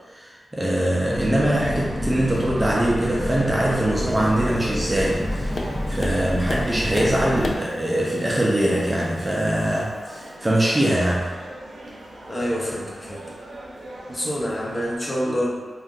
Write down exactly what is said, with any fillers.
آه انما حته ان انت ترد عليه وكده، فانت عارف المستوى عندنا مش ازاي، فمحدش هيزعل في الاخر غيرك يعني، ف فمشيها يعني. ايوه فهمت فهمت. خلصونا يا عم ان شاء الله.